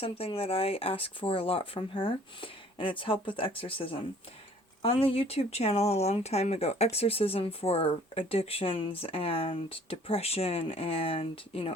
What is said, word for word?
something that I ask for a lot from her, and it's help with exorcism. On the YouTube channel a long time ago, exorcism for addictions and depression and, you know,